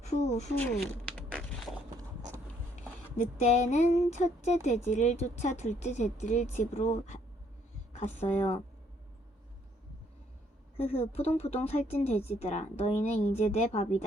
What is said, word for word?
후후. 늑대는 첫째 돼지를 쫓아 둘째 돼지를 집으로 가, 갔어요. 흐흐, 포동포동 살찐 돼지들아, 너희는 이제 내 밥이다.